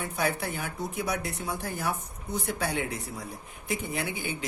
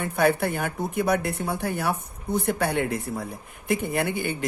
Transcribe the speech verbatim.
five था, यहाँ to के बाद डेसिमल था, यहाँ टू से पहले डेसिमल है, ठीक है, यानी कि एक